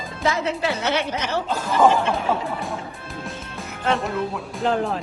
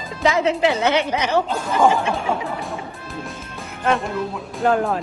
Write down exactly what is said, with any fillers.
ได้ตั้งแต่แรกแล้วก็รู้หมดหล่อๆ